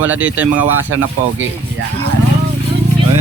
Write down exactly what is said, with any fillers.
Wala dito yung mga washer na pogi. Yan.